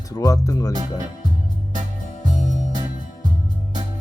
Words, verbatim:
들어왔던 거니까요.